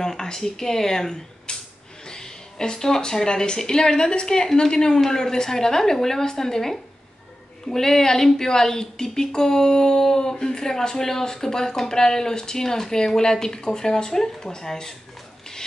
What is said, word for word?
Así que esto se agradece. Y la verdad es que no tiene un olor desagradable, huele bastante bien. Huele a limpio, al típico fregasuelos que puedes comprar en los chinos, que huele a típico fregasuelos, pues a eso.